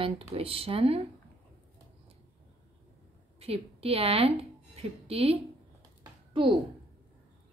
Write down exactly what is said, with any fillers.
question fifty and fifty-two.